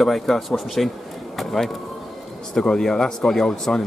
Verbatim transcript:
Like a wash machine. Anyway, still got the uh, that's got the old sign.